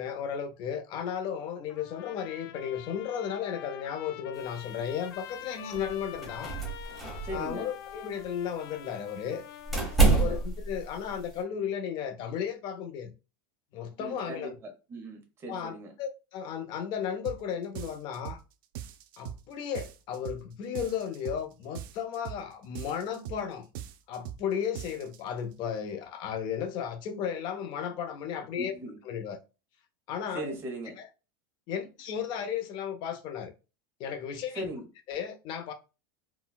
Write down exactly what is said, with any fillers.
ஓரளவுக்கு. ஆனாலும் நீங்க சொல்ற மாரி, இப்ப நீங்க சொல்றதுனால எனக்கு அது ஞாபகத்துக்கு வந்து நான் சொல்றேன். என் பக்கத்துல இன்னொரு நண்பன் இருந்தான். அ சரிங்க. அவரும் தமிழ் மீடியத்துல தான் வந்திருந்தாரு அவரு. அவரு வந்து ஆனா அந்த கல்லூரியில நீங்க தமிழே பார்க்க முடியாது. ம். மொத்தமும் ஆங்கிலம். கண்டிப்பா. ம், ம். சரி, அ சரிங்க. அந்த அந்த நண்பர் கூட என்ன பண்ணுவார்ன்னா, அப்படியே அவருக்கு புரிகிறதோ இல்லையோ, மொத்தமாக மனப்பாடம் அப்படியே செய்து அது ப அது என்ன சொ அச்சுப்பிழை இல்லாம மனப்பாடம் பண்ணி அப்படியே ம், ம். பண்ணிடுவார். ஆனா சரி, சரிங்க. எனக்கு இவரு தான் அரியர்ஸ் இல்லாம பாஸ் பண்ணாரு. எனக்கு விஷயங்கள் சரிங்க. புரிஞ்சது. நான்